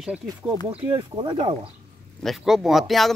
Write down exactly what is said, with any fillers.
Isso aqui ficou bom, que ficou legal, ó. Mas ficou bom, ó, tem água.